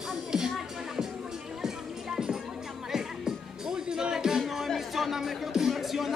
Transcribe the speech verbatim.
Ultima vez que no emisiona mejor tu acción.